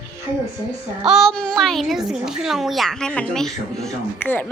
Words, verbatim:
อ๋อไม่นั่นสิ่งที่เราอยากให้มันไม่เกิด